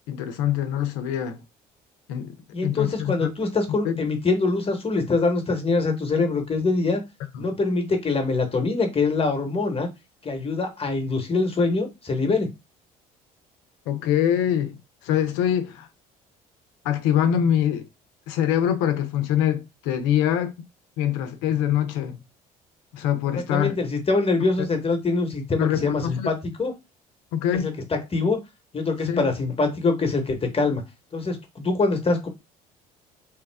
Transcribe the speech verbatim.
Interesante, no lo sabía. En- Y entonces entonces, cuando tú estás ok, con- emitiendo luz azul, le estás dando estas señales a tu cerebro que es de día, no permite que la melatonina, que es la hormona que ayuda a inducir el sueño, se libere. ok. O sea, estoy activando mi cerebro para que funcione de día mientras es de noche. O sea, por Exactamente, estar. el sistema Ok, nervioso central tiene un sistema lo que se llama reconoce. simpático, Ok, que es el que está activo, y otro que es sí, parasimpático, que es el que te calma. Entonces, tú cuando estás